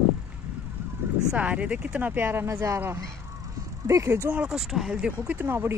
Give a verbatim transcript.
सारे देख कितना प्यारा नजारा है। देखिए जल का स्टाइल देखो कितना बढ़िया।